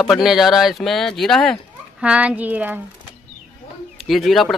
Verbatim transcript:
पड़ने जा रहा है। इसमें जीरा है? हाँ जीरा है। ये जीरा पड़ता